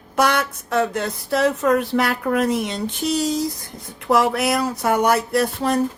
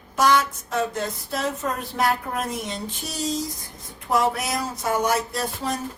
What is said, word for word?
box of the Stouffer's macaroni and cheese. It's a twelve ounce. I like this one.